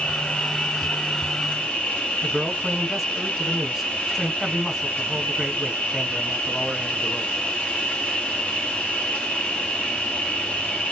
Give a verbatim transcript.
The girl, clinging desperately to the noose, strained every muscle to hold the great weight dangling at the lower end of the rope.